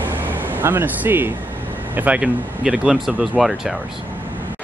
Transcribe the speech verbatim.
I'm gonna see if I can get a glimpse of those water towers.